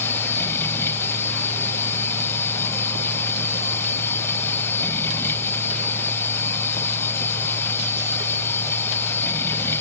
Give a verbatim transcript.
(no speech)